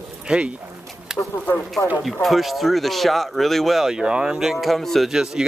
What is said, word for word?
Hey, you pushed through the shot really well. Your arm didn't come, so just you